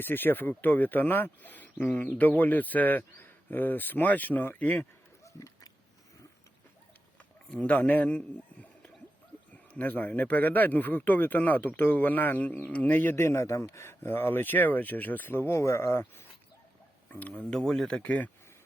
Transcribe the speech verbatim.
Є ще фруктові тона, доволі це смачно і да, не, не знаю, не передати, ну фруктові тона, тобто вона не єдина там аличеве чи сливове, а доволі таки